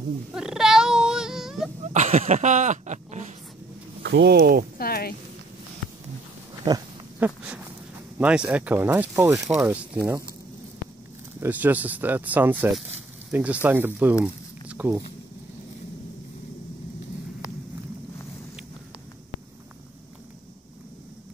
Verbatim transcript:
Raúl! Cool. Sorry. Nice echo. Nice Polish forest, you know. It's just at sunset. Things are starting to bloom. It's cool.